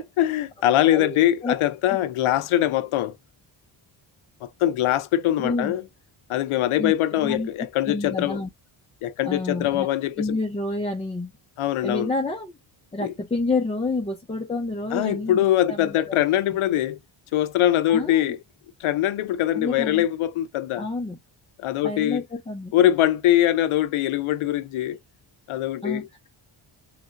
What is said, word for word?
అలా లేదండి. అదంతా గ్లాస్‌లోనే మొత్తం. మొత్తం గ్లాస్ పెట్టుందమాట. హ్మ్. అది మేమదే హ్మ్. భయపడ్డాం. ఎక్ ఎక్కడి చెప్తుంది నుంచొచ్చేద్దిరా గదా! ఎక్కడి ఆ! నుంచొచ్చేద్దిరా బాబు అని చెప్పేసి రక్తపింజరి రోయ్ అని. అవునండి. అవును. విన్నారా? ఇ రక్తపింజరి రోయ్ బుస కొడుతోంది ఆ! రోయ్ అని ఇప్పుడు అది పెద్ద చెప్తానుంటారు. ట్రెండ్ అండి ఇప్పుడది. చూస్తున్నాను అదోటి. ఆ! ట్రెండ్ అండి ఇప్పుడు కదండీ! అదే వైరల్ గదా! అయిపోతుంది పెద్ద. అవును. అదోటి వైరల్ అయిపోతుంది. ఓరేయ్ బంటి అని అదోటి ఎలుగుబంటి గురించి ఆ! అదొకటి.